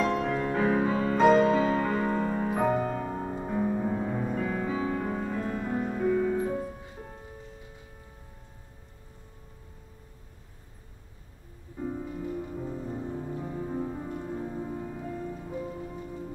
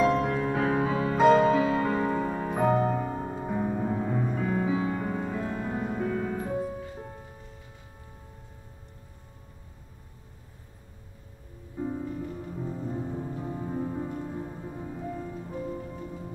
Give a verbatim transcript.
(no speech)